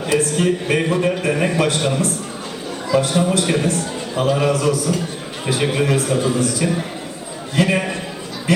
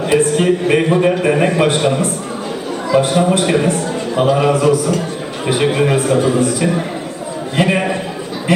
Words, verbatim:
Eski Beyhuder Dernek Başkanımız. Başkanım hoş geldiniz. Allah razı olsun. Teşekkür ederiz katıldığınız için. Yine